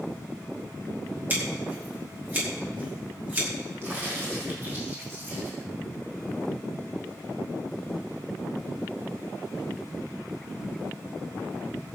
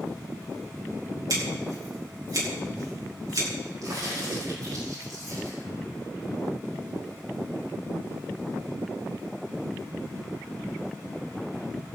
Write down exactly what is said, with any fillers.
(no speech)